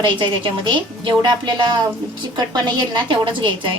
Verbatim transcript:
करायचं आहे. त्याच्यामध्ये जेवढा आपल्याला चिकटपणा येईल ना तेवढंच घ्यायचं आहे.